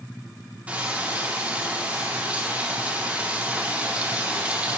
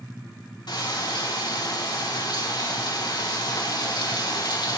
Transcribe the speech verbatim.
(no speech)